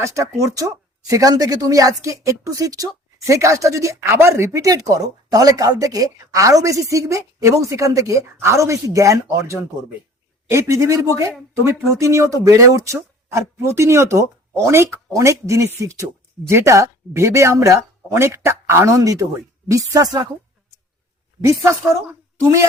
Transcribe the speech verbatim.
কাজটা করছো সেখান থেকে তুমি আজকে একটু শিখছো, সেই কাজটা যদি আবার রিপিটেড করো তাহলে কাল থেকে আরো বেশি শিখবে এবং সেখান থেকে আরো বেশি জ্ঞান অর্জন করবে। এই পৃথিবীর বুকে তুমি প্রতিনিয়ত বেড়ে উঠছো আর প্রতিনিয়ত অনেক অনেক জিনিস শিখছো, যেটা ভেবে আমরা অনেকটা আনন্দিত হই। বিশ্বাস রাখো, বিশ্বাস করো, তুমি